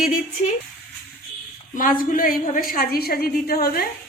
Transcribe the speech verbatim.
দিয়ে দিচ্ছি। মাছগুলো এইভাবে সাজিয়ে সাজিয়ে দিতে হবে।